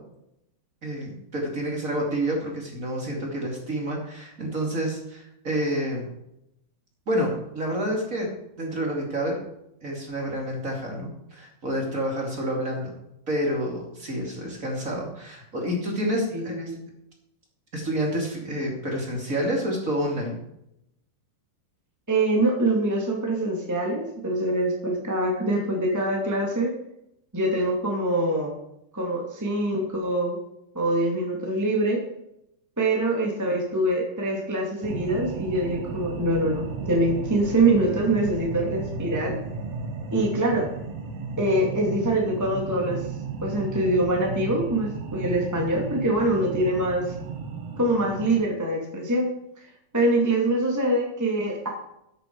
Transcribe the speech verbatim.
eh, pero tiene que ser agua tibia porque si no siento que lastima. Entonces, eh, bueno, la verdad es que dentro de lo que cabe es una gran ventaja, ¿no? Poder trabajar solo hablando, pero sí, eso es cansado. O- ¿Y tú tienes eh, estudiantes eh, presenciales o es todo online? Eh, no, los míos son presenciales, entonces después, cada, después de cada clase yo tengo como, como cinco o diez minutos libres, pero esta vez tuve tres clases seguidas y yo dije como, no, no, no, deme quince minutos, necesito respirar. Y claro, eh, es diferente cuando tú hablas pues en tu idioma nativo, como es pues, el español, porque bueno, uno tiene más, como más libertad de expresión. Pero en inglés me sucede que